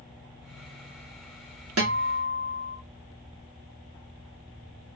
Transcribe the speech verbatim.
(no speech)